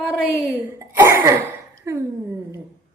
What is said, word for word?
Sorry.